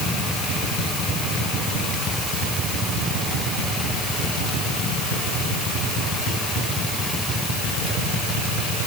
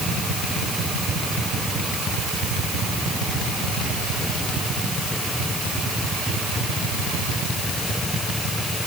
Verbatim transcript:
(no speech)